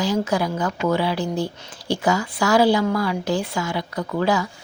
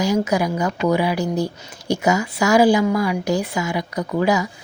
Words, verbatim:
భయంకరంగా పోరాడింది. ఇక సారలమ్మ అంటే సారక్క కూడా